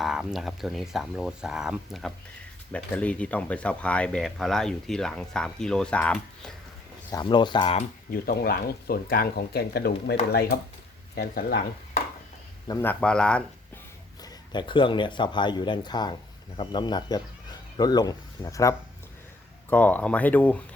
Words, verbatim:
ามนะครับตัวนี้สามโลสามนะครับแบตเตอรี่ที่ต้องไปสะพายแบกภาระอยู่ที่หลังสามกิโลสาม สามโลสามอยู่ตรงหลังส่วนกลางของแกนกระดูกไม่เป็นไรครับแกนสันหลังน้ำหนักบาลานซ์แต่เครื่องเนี่ยสะพายอยู่ด้านข้างนะครับน้ำหนักจะลดลงนะครับก็เอามาให้ดู